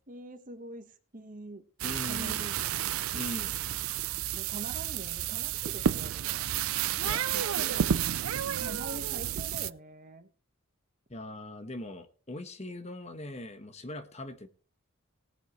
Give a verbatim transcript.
いい、すごい好き。たまに、もうたまらんね。たまらんですよね。母親最強だよね。いやー、でも美味しいうどんはね、もうしばらく食べて